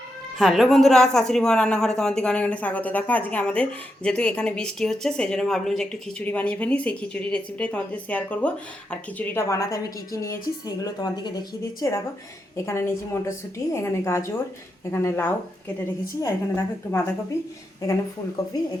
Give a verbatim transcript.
Hello বন্ধুরা, শাশুড়ি মা রান্নাঘরে তোমাদেরকে অনেক অনেক স্বাগত। দেখো আজকে আমাদের যেহেতু এখানে বৃষ্টি হচ্ছে সেই জন্য ভাবলাম যে একটু খিচুড়ি বানিয়ে ফেলি। সেই খিচুড়ি রেসিপিটাই তোমাদের শেয়ার করব। আর খিচুড়িটা বানাতে আমি কী কী নিয়েছি সেইগুলো তোমাদেরকে দেখিয়ে দিচ্ছি। দেখো এখানে নিয়েছি মটরশুঁটি, এখানে গাজর, এখানে লাউ কেটে রেখেছি, আর এখানে দেখো একটু বাঁধাকপি, এখানে ফুলকপি,